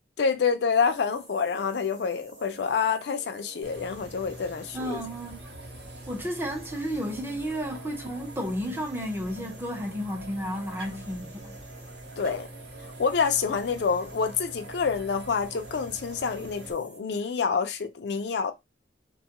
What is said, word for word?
对对对，他很火，然后他就会会说啊，他想学，然后就会在那学一下。嗯，我之前其实有一些音乐会从抖音上面有一些歌还挺好听的，然后拿来听一下。对，我比较喜欢那种，我自己个人的话就更倾向于那种民谣式民谣